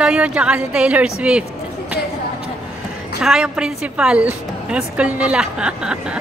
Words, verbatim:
So yun, tsaka si Taylor Swift. Tsaka yung principal ng school nila.